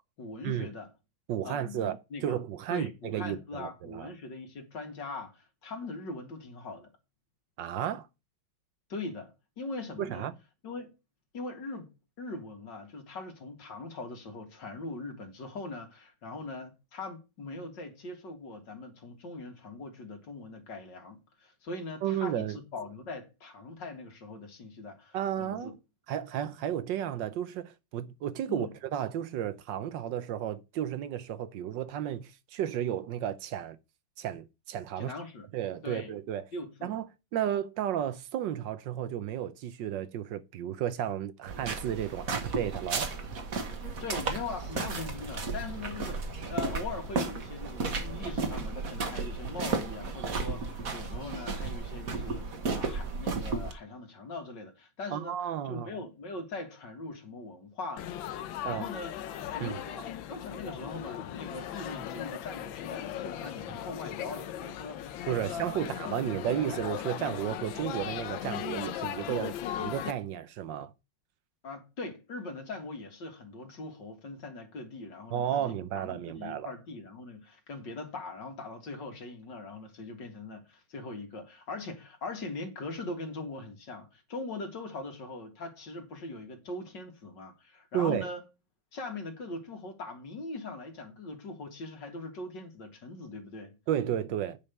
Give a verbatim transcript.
古文学嗯，的，古汉字嗯，那就是古汉语对古那个意思了，汉字啊，古文对吧？学的一些专家啊，他们的日文都挺好的。啊？对的，因为什么呢？为啥？因为因为日日文啊，就是它是从唐朝的时候传入日本之后呢，然后呢，它没有再接受过咱们从中原传过去的中文的改良，所以呢，它一直中文保留在唐代那个时候的信息的文啊，字。还还还有这样的，就是不，我这个我嗯，知道，就是唐朝的时候，就是那个时候，比如说他们确实有那个遣遣遣唐使，遣唐使，对对对对对。然六次。后那到了宋朝之后就没有继续的，就是比如说像汉字这种 update 了。对，没有啊，没有更新的，但是呢，就是呃，偶尔会有一些就是历史上面的可能还有一些贸易啊，或者说有时候呢还有一些就是啊、海那个海上的强盗之类的，但是呢就没哦，有没有再传入什么文化了。然后哦，呢，哎，嗯，那个时候嘛，那个日本既然占领中国，就算你是破坏条约，就是相互打吗？你的意思是说战国和中国的那个战国也是一个一个概念是吗？啊，对，日本的战国也是很多诸侯分散在各地，然后呢自哦，己明白了，拿了自己一明白了。块地，然后呢跟别的打，然后打到最后谁赢了，然后呢谁就变成了最后一个，而且而且连格式都跟中国很像。中国的周朝的时候，它其实不是有一个周天子嘛，然后对，呢下面的各个诸侯打，名义上来讲，各个诸侯其实还都是周天子的臣子，对不对？对对对，